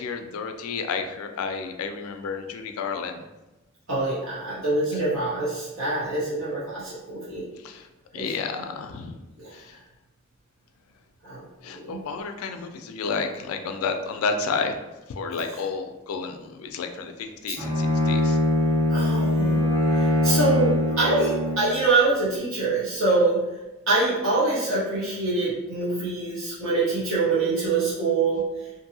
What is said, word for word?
Dear Dorothy, I heard, I, I remember Judy Garland. Oh yeah, The Wizard of Oz. That is another classic movie. It's um Yeah. yeah. Um, What, what other kind of movies do you like? Like on that on that side for like all golden movies, like from the fifties and sixties. oh, so I, I, you know, I was a teacher, so I always appreciated movies when a teacher went into a school